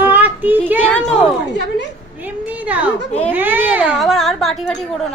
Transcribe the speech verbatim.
কেন এমনি দাও, এমনি দাও, আবার আর বাটি বাটি করো না।